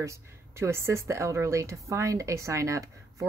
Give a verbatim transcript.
to assist the elderly to find a sign-up for